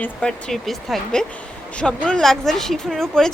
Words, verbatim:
jeans part three piece থাকবে, সবগুলো luxury শিফনের উপরে